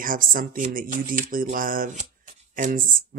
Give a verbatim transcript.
have something that you deeply love and